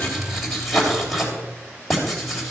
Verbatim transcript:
(no speech)